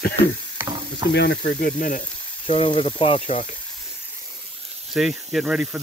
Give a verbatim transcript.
It's gonna be on it for a good minute. Throw it over the plow truck. See, getting ready for the